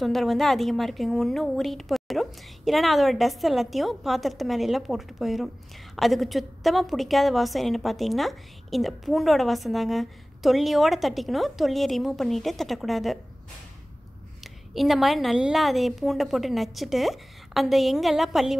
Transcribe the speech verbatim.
தொந்தரவு வந்து அதிகமாக இருக்குங்க. ஒன்று ஊறிட்டு போயிடும், இல்லைனா அதோட டஸ்ட் எல்லாத்தையும் பாத்திரத்து மேலெல்லாம் போட்டுட்டு போயிடும். அதுக்கு சுத்தமாக பிடிக்காத வாசம் என்னென்னு பார்த்தீங்கன்னா இந்த பூண்டோட வாசம் தாங்க. தொல்லியோடு தட்டிக்கணும், தொல்லியை ரிமூவ் பண்ணிவிட்டு தட்டக்கூடாது. இந்த மாதிரி நல்லா அதை பூண்டை போட்டு நச்சுட்டு அந்த எங்கெல்லாம் பள்ளி